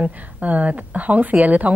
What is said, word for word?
ท้องเสียหรือท้อง